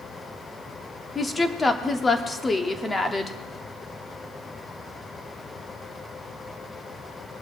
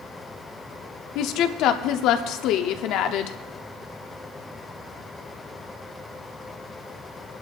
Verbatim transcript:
He stripped up his left sleeve and added,